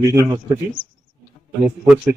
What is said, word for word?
বিষয় হচ্ছে কি মানে